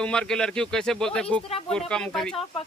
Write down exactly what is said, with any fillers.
उम्र के लड़की को कैसे बोलते हैं काम करी।